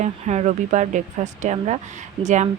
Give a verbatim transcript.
রবিবার ব্রেকফাস্টে আমরা জ্যাম